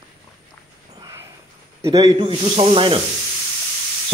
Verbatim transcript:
এতিয়া এইটো এইটো চাউল নাই ন